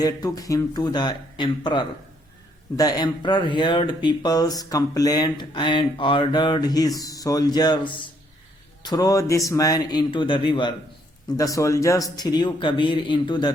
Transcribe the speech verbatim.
They took him to the emperor. The emperor heard people's complaint and ordered his soldiers, throw this man into the river. The soldiers threw Kabir into the